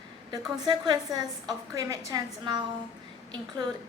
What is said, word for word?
The consequences of climate change now include